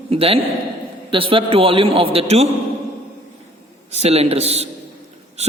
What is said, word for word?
then the swept volume of the two cylinders.